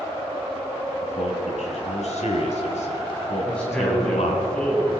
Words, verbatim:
fourth, which is more serious. It's what was terrible about four.